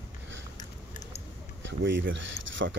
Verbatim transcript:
Weave it the fuck